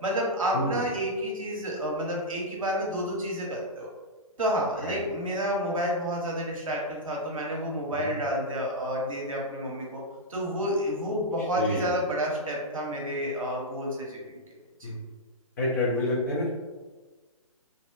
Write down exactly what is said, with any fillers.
मतलब आप ना हुँ। एक ही चीज़ अ, मतलब एक ही बार में दो दो चीज़ें करते हो। तो हाँ, लाइक राइट। मेरा मोबाइल बहुत ज़्यादा डिस्ट्रैक्टिव था, तो मैंने वो हुँ, मोबाइल हुँ। डाल दिया अ, दे दिया अपनी मम्मी को। तो वो वो बहुत ओके। ही ज़्यादा बड़ा स्टेप था मेरे अ, गोल्स अचीविंग के लिए। जी। Right, right. मुझे लगता है ना